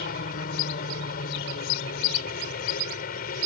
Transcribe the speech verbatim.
(no speech)